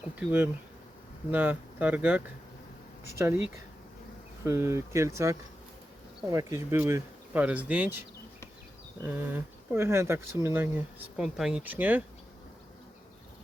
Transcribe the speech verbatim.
Kupiłem na targach pszczelik w Kielcach. Tam jakieś były parę zdjęć. Pojechałem tak w sumie na nie spontanicznie.